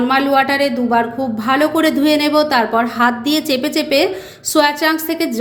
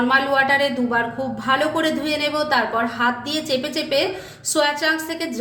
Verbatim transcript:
Normal ওয়াটারে দুবার খুব ভালো করে ধুয়ে নেব। তারপর হাত দিয়ে চেপে চেপে সোয়া চাংস থেকে